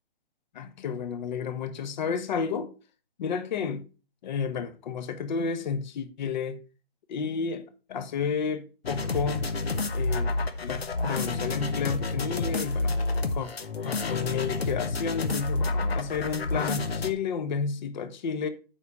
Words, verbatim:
Ah, qué bueno, me alegro mucho. ¿Sabes algo? Mira que, eh, bueno, como sé que tú vives en Chile y hace poco, eh, bueno, renuncié al empleo que tenía y bueno, con, con mi liquidación dije, bueno, voy a hacer un plan a Chile, un viajecito a Chile.